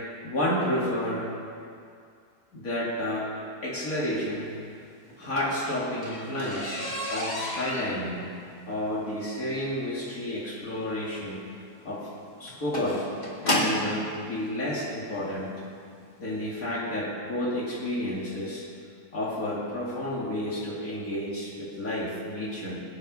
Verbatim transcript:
One preferred that uh, acceleration, heart-stopping plunge of skydiving, or the serene mystery exploration of scuba might be less important than the fact that both experiences offer profound ways to engage with life, nature,